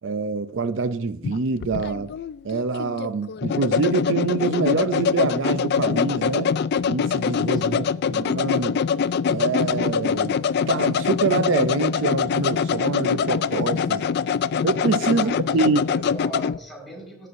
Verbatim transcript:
é, qualidade de vida. Ela, inclusive, tem um dos melhores I D Hs do país, né? Índice de Desenvolvimento Humano. Está é, super aderente às soluções e propostas. Eu preciso que...